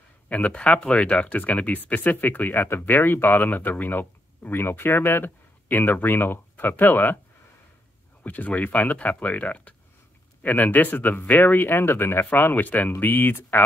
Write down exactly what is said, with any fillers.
And the papillary duct is going to be specifically at the very bottom of the renal, renal pyramid in the renal papilla, which is where you find the papillary duct. And then this is the very end of the nephron, which then leads out